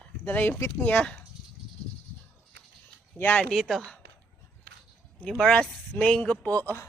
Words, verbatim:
Dala yung pit niya. Yan, dito. Guimaras mango po.